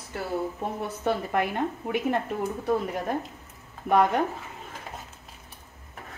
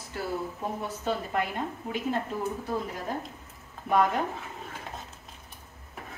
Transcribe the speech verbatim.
పోపు వస్తుంది, పైన ఉడికినట్టు ఉడుకుతూ ఉంది కదా బాగా.